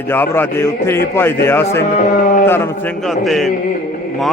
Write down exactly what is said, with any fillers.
ਪੰਜਾਬ ਰਾਜੇ ਉੱਥੇ ਹੀ ਭਾਈ ਦਇਆ ਸਿੰਘ, ਧਰਮ ਸਿੰਘ ਅਤੇ